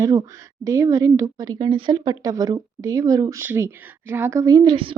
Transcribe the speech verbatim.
ಜನರು ದೇವರೆಂದು ಪರಿಗಣಿಸಲ್ಪಟ್ಟವರು. ದೇವರು ಶ್ರೀ ರಾಘವೇಂದ್ರ ಸ್ವಾಮಿ